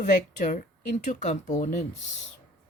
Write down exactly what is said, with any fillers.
vector into components.